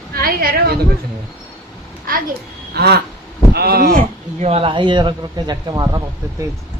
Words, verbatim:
आगे करो ये तो कुछ नहीं है आगे हाँ ये वाला ये रख रख के झटके मार रहा बहुत तेज